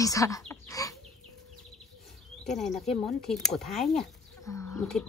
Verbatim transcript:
Cái này là cái món thịt của Thái nha. À. Một thịt